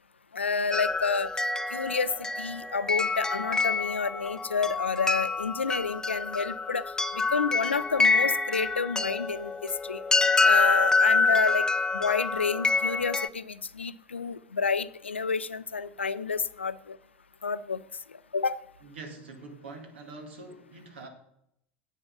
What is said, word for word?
uh, like uh, curiosity about anatomy or nature or uh, engineering can help become one of the most creative mind in history. Uh, and uh, like wide range curiosity which lead to bright innovations and timeless hard work, hard works. Yeah. Yes, it's a good point, and also it has